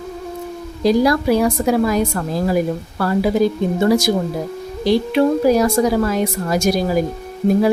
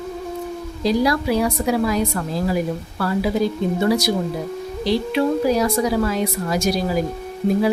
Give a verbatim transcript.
എല്ലാ പ്രയാസകരമായ സമയങ്ങളിലും പാണ്ഡവരെ പിന്തുണച്ചുകൊണ്ട് ഏറ്റവും പ്രയാസകരമായ സാഹചര്യങ്ങളിൽ നിങ്ങൾ